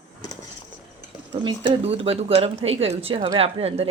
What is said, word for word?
તો મિત્ર દૂધ બધું ગરમ થઈ ગયું છે. હવે આપણે અંદર